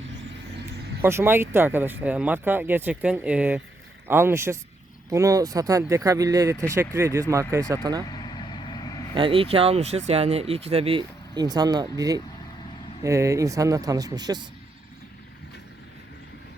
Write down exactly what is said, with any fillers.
Hoşuma gitti arkadaşlar. Yani marka gerçekten e, almışız. Bunu satan Dekabille'ye de teşekkür ediyoruz, markayı satana. Yani iyi ki almışız. Yani iyi ki de bir insanla biri e, insanla tanışmışız.